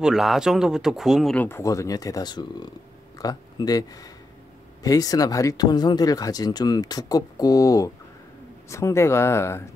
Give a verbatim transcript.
라 정도부터 고음으로 보거든요, 대다수가. 근데 베이스나 바리톤 성대를 가진 좀 두껍고 성대가